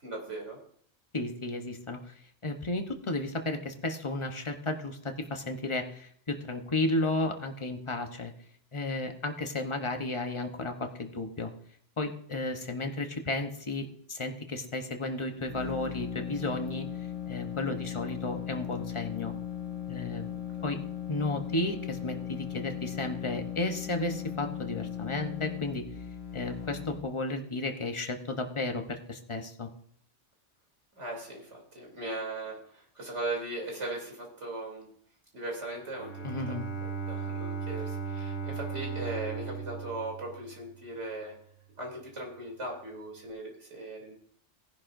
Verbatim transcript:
Davvero? Sì, sì, esistono. Ehm, prima di tutto devi sapere che spesso una scelta giusta ti fa sentire più tranquillo, anche in pace, ehm, anche se magari hai ancora qualche dubbio. Poi, ehm, se mentre ci pensi senti che stai seguendo i tuoi valori, i tuoi bisogni, ehm, quello di solito è un buon segno. Ehm, poi noti che smetti di chiederti sempre: "E se avessi fatto diversamente?" Quindi, ehm, questo può voler dire che hai scelto davvero per te stesso. Eh sì, infatti, mi è questa cosa di: "E se avessi fatto diversamente?" È molto Mh-mh-mh. importante da non chiedersi. E infatti, ehm, mi è capitato proprio di sentire anche più tranquillità, più sene sere